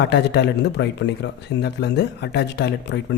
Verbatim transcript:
Attach toilet வந்து provide பண்ணிக்கிறோம். இந்த இடத்துல வந்து அட்டாச் டாய்லெட் ப்ரொவைட் பண்ணி